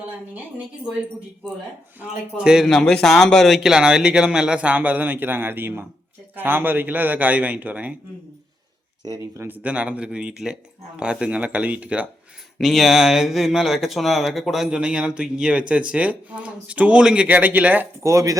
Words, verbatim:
சரி நான் போய் சாம்பார் வைக்கலாம். நான் வெள்ளிக்கிழமை எல்லாம் சாம்பார் தான் வைக்கிறாங்க அதிகமாக. சாம்பார் வைக்கல அதை காய் வாங்கிட்டு வரேன். சரி ஃப்ரெண்ட்ஸ், இதுதான் நடந்துருக்குது வீட்டிலே. பார்த்துங்க நல்லா கழுவிட்டுக்கிறா. நீங்கள் இது மேலே வைக்க சொன்னால் வைக்கக்கூடாதுன்னு சொன்னீங்க, அதனால தூக்கி இங்கேயே வச்சாச்சு. ஸ்டூல் இங்கே கிடைக்கல. கோபி